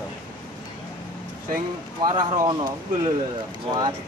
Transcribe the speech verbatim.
Sing warah rono, lho lho lho. Muat